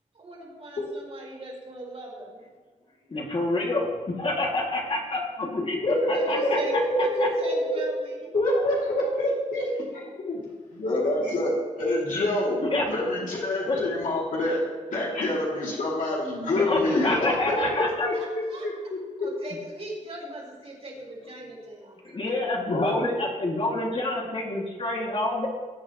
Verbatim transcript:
I want to find somebody that's going to love him. No, for real. For real. What'd you say? What'd you say, Joey? Well, that's it. Hey, Joe, every tag came off of that, that gotta be somebody's good meal. So take the, he, Joey must have said take him to Chinatown. Yeah, Golden, Golden John taking straight home.